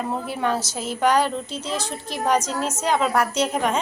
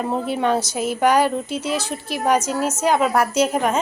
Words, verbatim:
মুরগির মাংস। এবার রুটি দিয়ে শুটকি ভাজি নিছে, আবার ভাত দিয়ে খাবা। হ্যাঁ